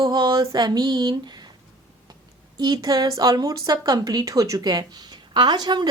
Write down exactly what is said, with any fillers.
Alcohols, amine, ethers almost सब complete हो चुके हैं। आज हम